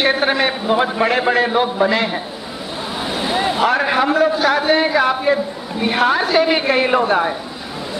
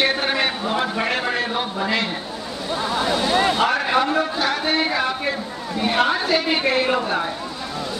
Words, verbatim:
क्षेत्र में बहुत बड़े बड़े लोग बने हैं और हम लोग चाहते हैं कि आपके बिहार से भी कई लोग आए।